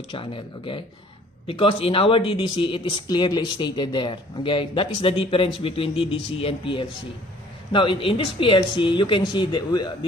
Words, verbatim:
channel, okay? Because in our D D C, it is clearly stated there, okay? That is the difference between D D C and P L C. Now, in, in this P L C, you can see that we,